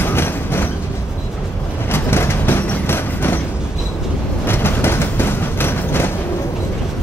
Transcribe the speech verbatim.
(no speech)